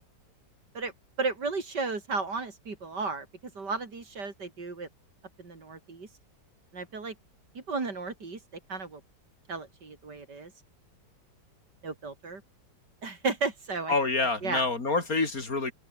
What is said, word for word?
But it but it really shows how honest people are, because a lot of these shows they do it up in the Northeast, and I feel like people in the Northeast, they kinda will tell it to you the way it is. No filter. So I Oh, yeah. yeah. No, Northeast is really